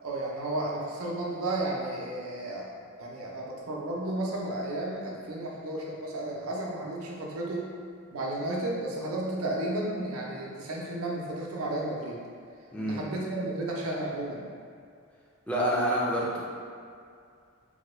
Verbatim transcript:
آه، يعني هو الفيلم ده يعني يعني انا بتفرج له مثلا لايام ألفين وحداشر مثلا، للاسف ما حضرتش فترته مع اليونايتد، بس حضرت تقريبا يعني تسعين في المية من فترته مع ريال مدريد. انا امم حبيت ريال مدريد عشان عموما. لا انا انا حضرته.